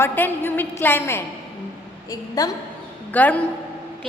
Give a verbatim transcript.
hot and humid climate, एकदम गर्म